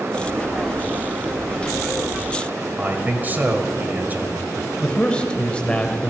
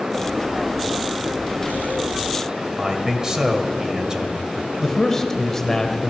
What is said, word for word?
I think so, he answered. The first is that